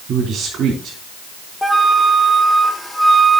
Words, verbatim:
You were discreet.